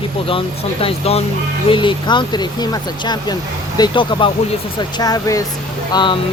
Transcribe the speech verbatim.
People don't sometimes don't really counter him as a champion. They talk about Julio Cesar Chavez. Um,